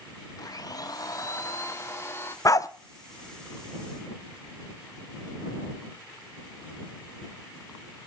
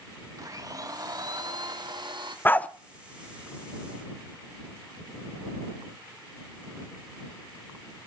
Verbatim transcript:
(no speech)